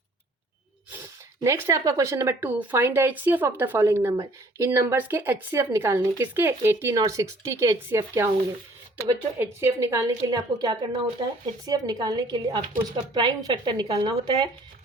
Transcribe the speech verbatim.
Next है आपका question number two, find the HCF of the following number. In numbers के HCF निकालने, किसके, एटीन और सिक्सटी के एचसीएफ क्या होंगे। तो बच्चों एचसीएफ निकालने के लिए आपको क्या करना होता है, एचसीएफ निकालने के लिए आपको उसका प्राइम फैक्टर निकालना होता है।